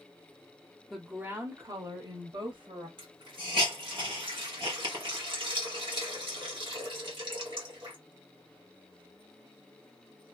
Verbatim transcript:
The ground color in both varieties.